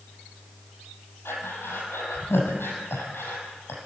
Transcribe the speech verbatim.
(no speech)